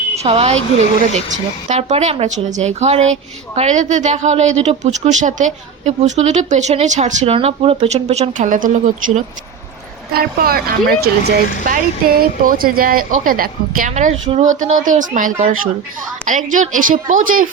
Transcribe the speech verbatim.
সবাই ঘুরে ঘুরে দেখছিল। তারপরে আমরা চলে যাই ঘরে। ঘরে যেতে দেখা হলো এই দুটো পুচকুর সাথে। এই পুচকু দুটো পেছনে ছাড়ছিল না, পুরো পেছন পেছন খেলাধুলা করছিল। তারপর আমরা চলে যাই বাড়িতে। পৌঁছে যাই, ওকে দেখো ক্যামেরা শুরু হতে না হতে স্মাইল করা শুরু। আরেকজন এসে পৌঁছে